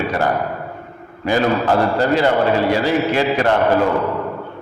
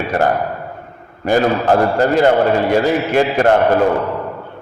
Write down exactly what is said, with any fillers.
இருக்கிறார். மேலும் அது தவிர அவர்கள் எதை கேட்கிறார்களோ